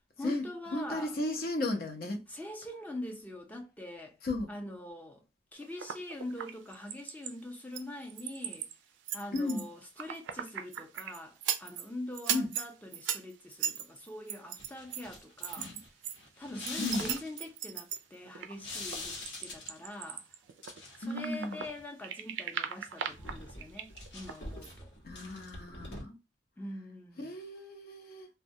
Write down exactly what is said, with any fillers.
本当本当には精神論だよね。精神論ですよ。だってそう。あの厳しい運動とか激しい運動する前にあうん。のストレッチするとか、あの運動終わっうん。た後にストレッチするとか、そういうアフターケアとか、多分そういうの全然できてなくて激しい動きしてたから、うそれん。でなんか人体伸ばしたと思うんですよね、今思うと。ああ。うへん。え。